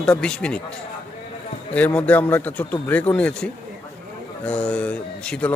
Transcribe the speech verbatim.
ঘন্টা বিশ মিনিট। এর মধ্যে আমরা একটা ছোট্ট ব্রেকও নিয়েছি শীতল